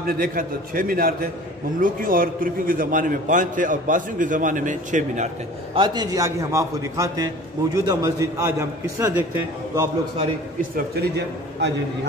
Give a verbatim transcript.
आपने देखा तो छह मीनार थे, ममलूकियों और तुर्कियों के ज़माने में पाँच थे और बासियों के ज़माने में छह मीनार थे। आते हैं जी आगे, हम आपको दिखाते हैं मौजूदा मस्जिद। आज हम किस तरह देखते हैं, तो आप लोग सारे इस तरफ चली जाए, आ जाए जी।